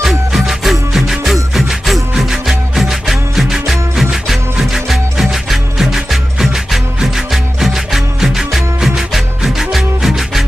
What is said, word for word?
(no speech)